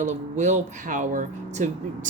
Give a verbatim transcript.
of willpower to